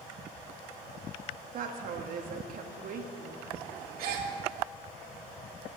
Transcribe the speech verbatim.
That's how it is at Capri.